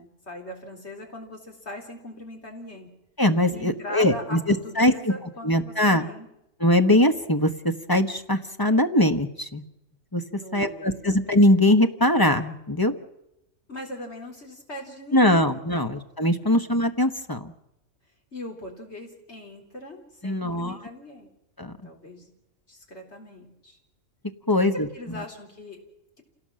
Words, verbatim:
Sair da francesa é quando você sai sem cumprimentar ninguém. É, mas E e entrar da é, a você sai sem portuguesa é quando cumprimentar, você não é bem assim, você sai disfarçadamente. Você sai a Hum. francesa para ninguém reparar, entendeu? Mas você também não se despede de ninguém. Não, não, justamente para não chamar atenção. E o português entra sem Nossa. cumprimentar ninguém, talvez discretamente. Que Por que coisa, que eles acham que que